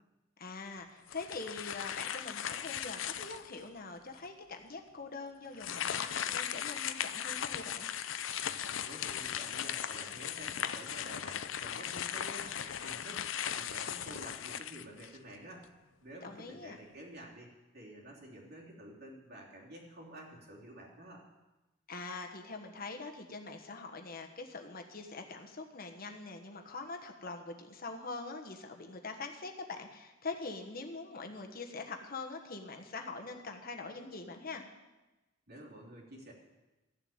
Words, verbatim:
À, thế thì, ờ, bạn cho mình hỏi thêm là có cái dấu hiệu nào cho thấy cái cảm giác cô đơn do dòng điện đang trở nên nghiêm trọng hơn không vậy bạn? Dấu hiệu nghiêm trọng như là bạn thấy đang thay đổi như là cảm giác không quen, nhận thức hoặc là cái cô lập như cái gì bạn bè trên mạng đó. Nếu mà Đồng cái ý tình trạng nha. này kéo dài đi thì nó sẽ dẫn đến cái tự tin và cảm giác không ai thực sự hiểu bạn đó. À, thì theo mình thấy đó thì trên mạng xã hội nè, cái sự mà chia sẻ cảm xúc nè, nhanh nè, nhưng mà khó nói thật lòng về chuyện sâu hơn á, vì sợ bị người ta phán xét các bạn. Thế thì nếu muốn mọi người chia sẻ thật hơn á, thì mạng xã hội nên cần thay đổi những gì bạn ha? Để mà mọi người chia sẻ